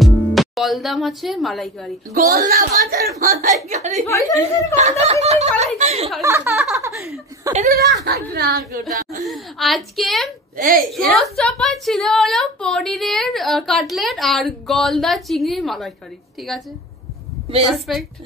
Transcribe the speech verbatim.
গলদা মাছের মালাইকারি। গলদা মাছের মালাইকারি আজকে ছিল হলো পনিরের কাটলেট আর গলদা চিংড়ির মালাইকারি। ঠিক আছে, পারফেক্ট।